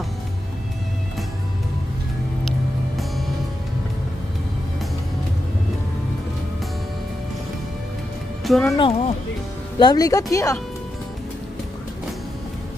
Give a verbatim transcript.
Giorno no. Lovely got here.